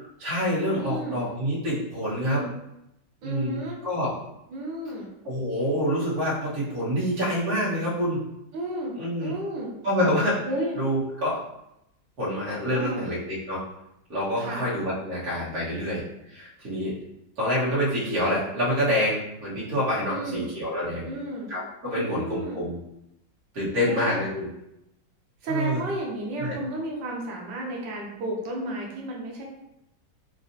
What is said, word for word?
ใช่ เริ่มออกดอกอย่างงี้ ติดผลครับ อืม อือฮึ ก็ อืม โอ้โฮ รู้สึกว่าพอติดผลดีใจมากเลยครับคุณ อืม อืม อืม ก็แบบ ว่า อุ๊ย ดูก็ ผลมาเริ่มตั้งแต่เออ ล็ก ๆ เนาะ เราก็คค่่ะ อย ๆ ดูพัฒนาการไปเรื่อย ๆ ทีนี้ตอนแรกมันก็เป็นสีเขียวแหละ แล้วมันก็แดงเหมือนพริกทั่วไปเนาะ อืม สีเขียวแล้วแดง อืม ครับ ก็เป็นผลกอืม ลม ๆ ตื่นเต้นมากเลยคุณ แสเออ ดงว่าอย่างงี้เนี่นย ั่นแหลคุะ ณก็มีความสามารถในการปลูกต้นไม้ที่มันไม่ใช่